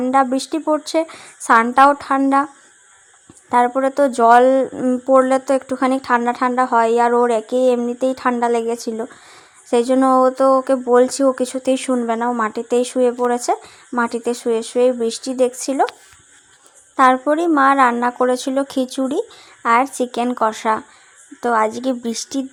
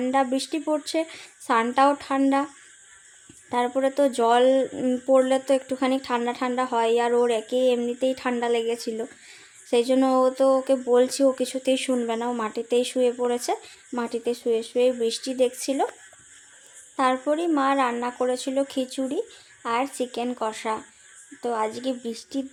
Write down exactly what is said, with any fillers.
ঠান্ডা বৃষ্টি পড়ছে, সানটাও ঠান্ডা, তারপরে তো জল পড়লে তো একটুখানি ঠান্ডা ঠান্ডা হয়, আর ওর একেই এমনিতেই ঠান্ডা লেগেছিলো, সেই জন্য ও তো ওকে বলছি, ও কিছুতেই শুনবে না, ও মাটিতেই শুয়ে পড়েছে, মাটিতে শুয়ে শুয়ে বৃষ্টি দেখছিল। তারপরেই মা রান্না করেছিল খিচুড়ি আর চিকেন কষা। তো আজকে বৃষ্টির